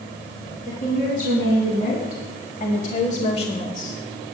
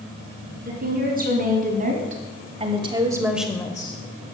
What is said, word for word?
The fingers remained inert, and the toes motionless.